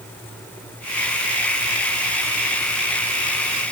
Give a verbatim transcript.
(no speech)